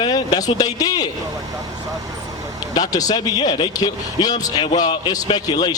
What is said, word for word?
That's what they did. Doctor Sebi, yeah, they killed. You know what I'm saying? Well, it's speculation.